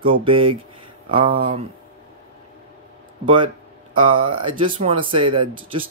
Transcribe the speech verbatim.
go big. Um, but uh, I just want to say that just